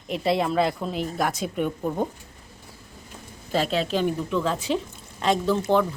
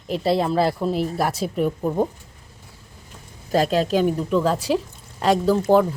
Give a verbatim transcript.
এটাই আমরা এখন এই গাছে প্রয়োগ করব। তো একে একে আমি দুটো গাছে একদম পট